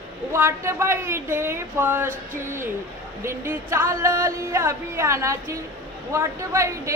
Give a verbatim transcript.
वाट बाई डे फर्स्टची दिंडी चालली अभियानाची वाट बाई डे